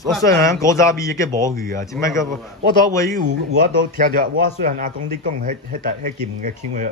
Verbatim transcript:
我细汉古早味嘅无去啊，即摆个我倒唯一有有法度听着我细汉阿公你讲迄迄代迄金门嘅腔话。